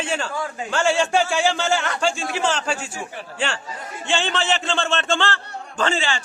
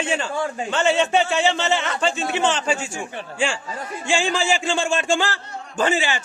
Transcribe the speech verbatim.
मलाई यस्तै चाहियो, मलाई आफै जिन्दगी म आफै जित्छु। यहाँ यही म एक नम्बर वार्डकोमा भनिरहेको छु।